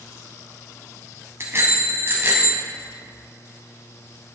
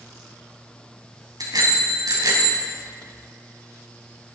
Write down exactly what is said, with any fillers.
(no speech)